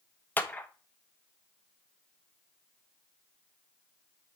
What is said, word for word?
(no speech)